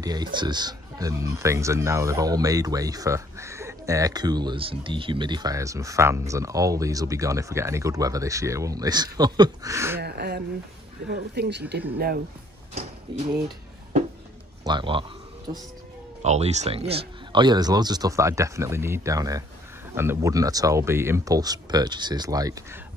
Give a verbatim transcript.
radiators and things, and now they've all made way for air coolers and dehumidifiers and fans, and all these will be gone if we get any good weather this year, won't they? So yeah, um, all the things you didn't know that you need. Like what? Just all these things? Yeah. Oh yeah, there's loads of stuff that I definitely need down here and that wouldn't at all be impulse purchases, like